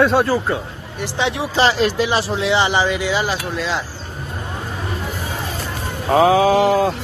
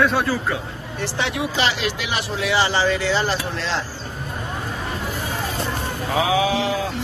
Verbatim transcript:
Esa yuca. Esta yuca es de La Soledad, la vereda La Soledad. Ah.